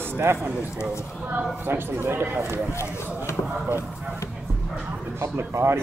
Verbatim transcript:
Staff on this road, essentially they could have their own conversation, but the public body